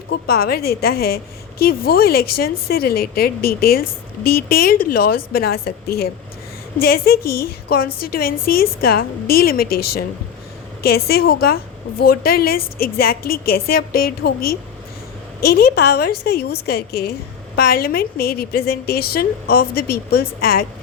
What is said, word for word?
को पावर देता है कि वो इलेक्शन से रिलेटेड डिटेल्स डिटेल्ड लॉज बना सकती है, जैसे कि कॉन्स्टिट्यूएंसीज़ का डीलिमिटेशन कैसे होगा, वोटर लिस्ट एग्जैक्टली कैसे अपडेट होगी। इन्हीं पावर्स का यूज़ करके पार्लियामेंट ने representation of the peoples act